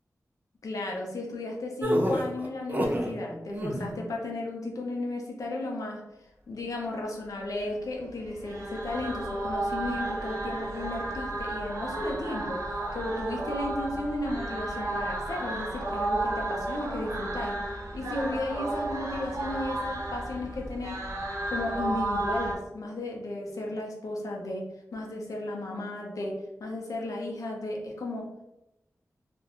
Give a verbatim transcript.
Claro, si estudiaste cinco años en la universidad, te esforzaste para tener un título universitario, lo más, digamos, razonable es que utilices ese talento, esos conocimientos, todo el tiempo que invertiste y además no solo tiempo, que vos tuviste la intención y la motivación para hacerlo, es decir, que es algo que te apasiona, que disfrutáis. Y si olvidáis esas motivaciones y esas pasiones que tenéis como individuales, más de, de ser la esposa de, más de ser la mamá de, más de ser la hija de, es como